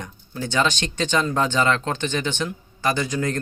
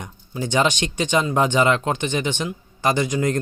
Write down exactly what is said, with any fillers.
মানে যারা শিখতে চান বা যারা করতে চাইতেছেন তাদের জন্য